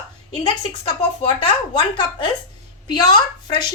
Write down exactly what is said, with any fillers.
In that six cup of water, one cup is pure fresh